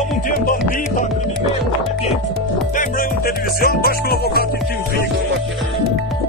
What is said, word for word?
Muntem bandita, criminoso, bandito. Lembrando televisão, baixa o avocato e te envia.